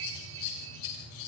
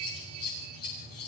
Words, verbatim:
(no speech)